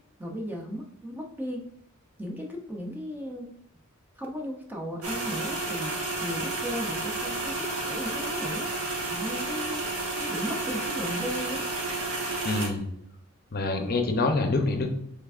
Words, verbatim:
rồi bây giờ mất mất đi những cái thức những cái không có nhu cầu ăn nữa thì nhiều cái cơ mà cái cái cái cái mất đi cái lượng đi. Ừ. Mà nghe chị nói là nước này nước